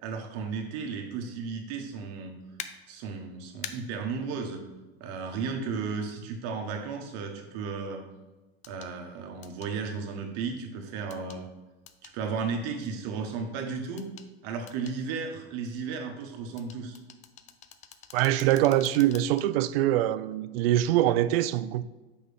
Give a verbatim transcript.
alors qu'en été, les possibilités sont, sont, sont hyper nombreuses. Euh, rien que si tu pars en vacances, euh, tu peux, euh, euh, en voyage dans un autre pays, tu peux faire, euh, tu peux avoir un été qui ne se ressemble pas du tout, alors que l'hiver, les hivers un peu se ressemblent tous. Ouais, je suis d'accord là-dessus, mais surtout parce que euh, les jours en été sont beaucoup